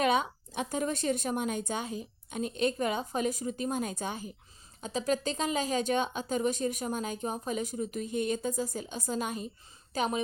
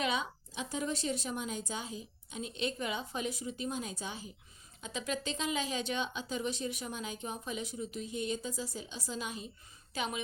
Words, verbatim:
वेळा अथर्व शीर्ष म्हणायचं आहे आणि एक वेळा फलश्रुती म्हणायचं आहे. आता प्रत्येकाला ह्या ज्या अथर्व शीर्ष म्हणा किंवा फलश्रुती हे येतच असेल असं नाही, त्यामुळे